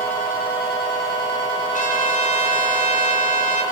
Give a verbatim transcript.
(no speech)